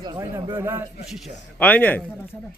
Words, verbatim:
Aynen böyle iç içe. Aynen.